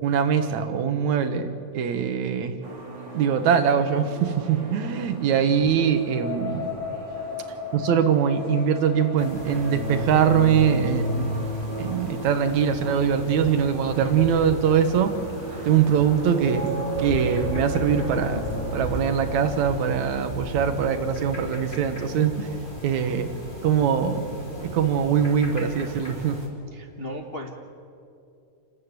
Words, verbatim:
una mesa o un mueble, eh, digo, tal, hago yo. Y ahí eh, no solo como invierto tiempo en, en despejarme, en, en estar tranquilo, hacer algo divertido, sino que cuando termino de todo eso, tengo un producto que, que me va a servir para, para poner en la casa, para apoyar, para decoración, para lo que sea. Entonces, eh, como, es como win-win, por así decirlo. No, pues